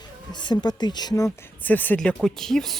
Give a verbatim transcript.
симпатично. Це все для котів,